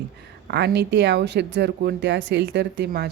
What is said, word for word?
आणि ते औषध जर कोणते असेल तर ते माझ्या